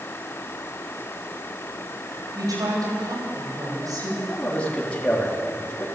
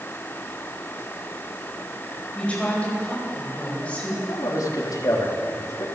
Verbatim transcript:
We tried to comfort the boy to see the fellow was a good tailor, but